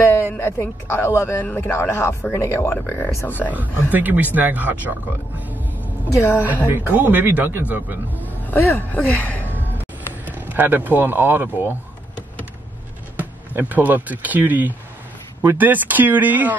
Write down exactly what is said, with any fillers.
Then I think at eleven, like an hour and a half, we're gonna get Whataburger or something. I'm thinking we snag hot chocolate. Yeah. Maybe, oh, maybe Dunkin's open. Oh yeah, okay. Had to pull an audible and pull up to Cutie with this cutie. Oh.